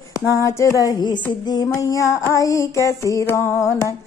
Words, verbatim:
नाच रही सिद्धि मैया आई कैसी रौनक।